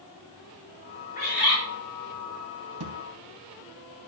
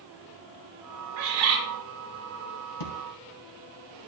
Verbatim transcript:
(no speech)